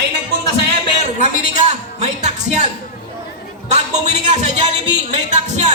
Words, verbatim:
ay nagpunta sa Ever, mamili ka, may tax yan. Pag bumili ka sa Jollibee, may tax yan.